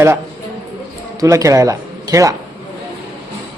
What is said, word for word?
तुला खेळायला खेळा